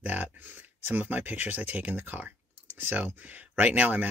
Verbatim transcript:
that some of my pictures I take in the car. So right now I'm